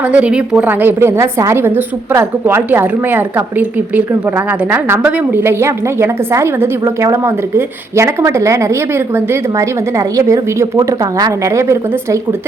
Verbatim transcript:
வந்து ரிவ்யூ போடுறாங்க. எப்படி இருந்தால் சாரீ வந்து சூப்பராக இருக்குது, குவாலிட்டி அருமையாக இருக்குது, அப்படி இருக்குது இப்படி இருக்குன்னு போடுறாங்க. அதனால் நம்பவே முடியல. ஏன் அப்படின்னா எனக்கு சாரீ வந்து இவ்வளோ கேவலமாக வந்திருக்கு. எனக்கு மட்டும் இல்லை, நிறைய பேருக்கு வந்து இது மாதிரி வந்து நிறைய பேர் வீடியோ போட்டிருக்காங்க. ஆனால் நிறைய பேருக்கு வந்து ஸ்ட்ரைக் கொடுத்து